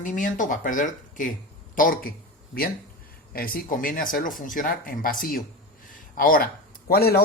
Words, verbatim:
rendimiento, va a perder ¿qué? Torque. Bien, es decir, conviene hacerlo funcionar en vacío. Ahora, ¿cuál es la